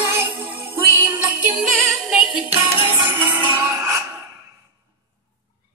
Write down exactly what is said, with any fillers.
Green, black and blue, make me dance.